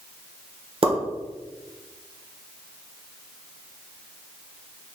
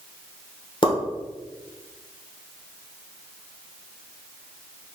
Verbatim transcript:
(no speech)